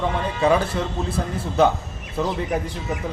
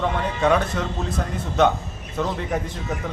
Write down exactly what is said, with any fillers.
त्याप्रमाणे कराड शहर पोलिसांनी सुद्धा सर्व बेकायदेशीर कत्तल